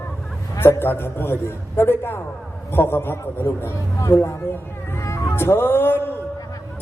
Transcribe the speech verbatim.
จัดการทางพ่อให้ดีเราด้วยเก้าพ่อเขาพักก่อนนะลูกนะเวลาเนี่ยเชิญ